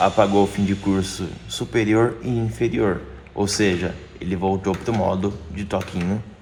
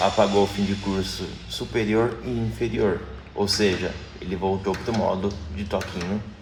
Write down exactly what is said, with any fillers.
apagou o fim de curso superior e inferior, ou seja, ele voltou para o modo de toquinho